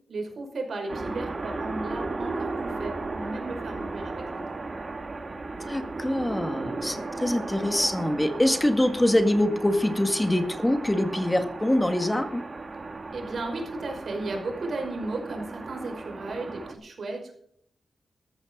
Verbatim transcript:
Les trous faits par les pierres peuvent rendre l'arbre encore plus faible ou même le faire mourir avec le temps. D'accord, c'est très intéressant. Mais est-ce que d'autres animaux profitent aussi des trous que les pivers pondent dans les arbres? Eh bien oui, tout à fait. Il y a beaucoup d'animaux comme certains écureuils, des petites chouettes